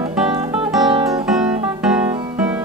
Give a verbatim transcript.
(no speech)